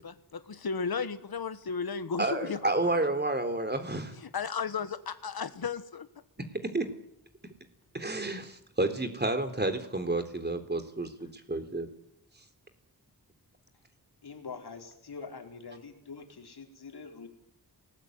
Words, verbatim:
Bak, bak o Sirloin, hindi ko kaya mga Sirloin. Ah, Omar, Omar, Omar. الان حاجی پرام تعریف کن با آتیلا بازپرس بود چیکار کرد. این با هستی و امیرعلی دو کشید زیر رو